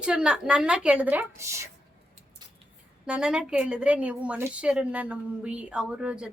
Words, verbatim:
ಚೂರ್ ನನ್ನ ಕೇಳಿದ್ರೆ ನನ್ನನ್ನ ಕೇಳಿದ್ರೆ ನೀವು ಮನುಷ್ಯರನ್ನ ನಂಬಿ ಅವರ ಜೊತೆ